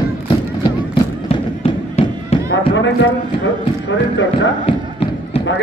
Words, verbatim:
মাধ্যমিক শরীর চর্চা